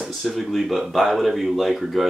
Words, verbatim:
specifically, but buy whatever you like regardless.